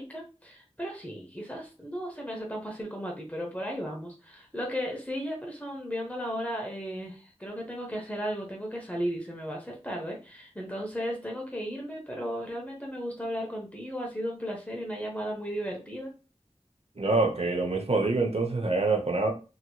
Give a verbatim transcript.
Pero sí, quizás no se me hace tan fácil como a ti, pero por ahí vamos. Lo que sí, Jefferson, viendo la hora, eh, creo que tengo que hacer algo, tengo que salir y se me va a hacer tarde. Entonces tengo que irme, pero realmente me gusta hablar contigo, ha sido un placer y una llamada muy divertida. No, que lo mismo digo, entonces, Diana, por nada.